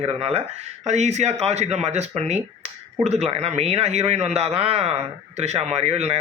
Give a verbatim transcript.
ங்கிறதுனால அது ஈஸியாக call sheet நம்ம அட்ஜஸ்ட் பண்ணி கொடுத்துக்கலாம். ஏன்னா மெயினாக ஹீரோயின் வந்தால் தான் த்ரிஷா மாதிரியோ இல்லை